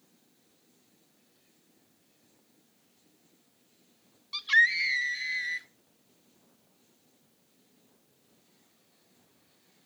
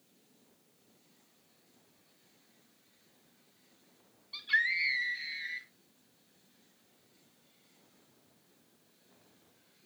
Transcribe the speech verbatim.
(no speech)